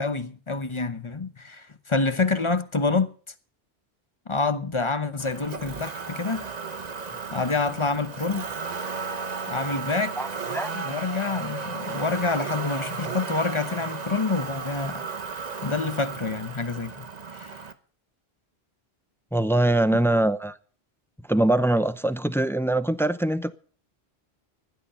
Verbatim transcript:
أوي أوي يعني فاهم. فاللي فاكر لما كنت بنط أقعد أعمل زي دولفين تحت كده، بعديها أطلع أعمل كرول، أعمل باك، وأرجع وأرجع لحد ما أشوف الخط وأرجع تاني أعمل كرول وبعدها. ده اللي فاكره يعني حاجة زي كده. والله يعني انا كنت بمرن الاطفال. انت كنت ان انا كنت عرفت ان انت